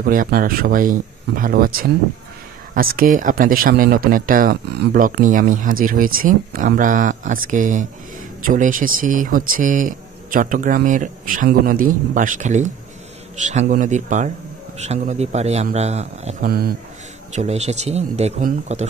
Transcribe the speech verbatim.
করি আপনারা সবাই ভালো আছেন। আজকে আপনাদের সামনে নতুন একটা ব্লগ নিয়ে আমি হাজির হয়েছি। আমরা আজকে চলে এসেছি হচ্ছে চট্টগ্রামের সাঙ্গু নদী বাঁশখালী, সাঙ্গু নদীর পার। সাঙ্গু নদীর পাড়ে আমরা এখন চলে এসেছি। দেখুন কত